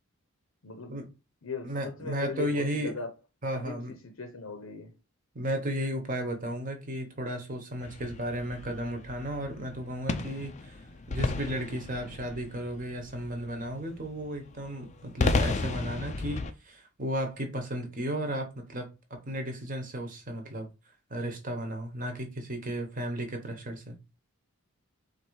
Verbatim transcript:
मतलब ये मैं सच में मैं मेरे तो लिए बहुत ही यही ज्यादा हाँ हाँ अजीब सी सिचुएशन हो गई है। मैं तो यही उपाय बताऊंगा कि थोड़ा सोच समझ के इस बारे में कदम उठाना। और मैं तो कहूँगा कि जिस भी लड़की से आप शादी करोगे या संबंध बनाओगे तो वो एकदम मतलब ऐसे बनाना कि वो आपकी पसंद की हो, और आप मतलब अपने डिसीजन से उससे मतलब रिश्ता बनाओ, ना कि किसी के फैमिली के प्रेशर से।